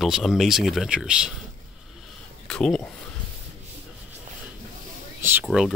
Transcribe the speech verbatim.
Amazing Adventures. Cool. Squirrel